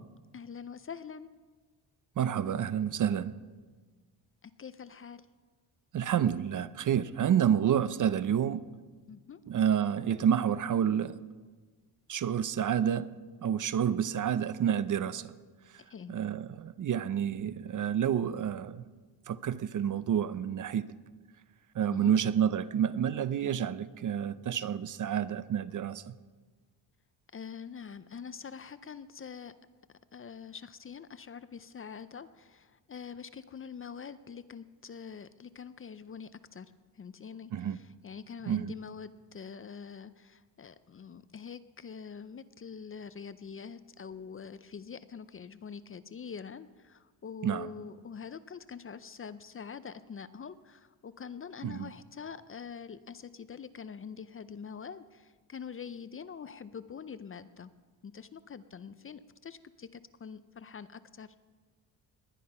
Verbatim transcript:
أهلا وسهلا. مرحبا، أهلا وسهلا. كيف الحال؟ الحمد لله بخير. عندنا موضوع أستاذ اليوم مهم. آه، يتمحور حول شعور السعادة أو الشعور بالسعادة أثناء الدراسة. إيه. آه، يعني آه، لو آه، فكرت في الموضوع من ناحيتك آه، ومن وجهة نظرك، ما ما الذي يجعلك آه، تشعر بالسعادة أثناء الدراسة؟ آه نعم، أنا الصراحة كنت آه آه، شخصيا أشعر بالسعادة آه باش كيكونوا المواد اللي كنت آه اللي كانوا كيعجبوني أكتر، فهمتيني؟ مهم. يعني كانوا عندي مهم. مواد آه آه، هيك آه، مثل الرياضيات أو الفيزياء كانوا كيعجبوني كثيرا، نعم. و- وهذوك كنت كنشعر الس- بالسعادة أثناءهم. وكنظن أنه مهم. حتى آه، الأساتذة اللي كانوا عندي في هذه المواد كانوا جيدين وحببوني المادة. انت شنو كتظن؟ فين وقتاش كنتي كتكون فرحان أكتر؟